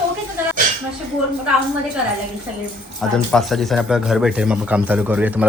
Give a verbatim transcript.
अजून पाच सहा दिवसांनी आपलं घर भेटेल, मग काम चालू करूया. तुम्हाला